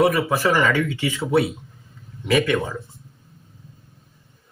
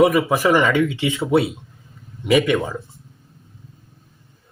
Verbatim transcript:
రోజు పశువులను అడవికి తీసుకుపోయి మేపేవాడు.